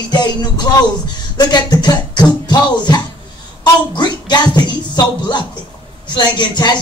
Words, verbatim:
day new clothes. Look at the cut coupe pose. On Greek got to eat so bluffy. Slanging